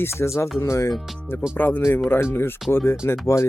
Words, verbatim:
Після завданої непоправної моральної шкоди, недбалість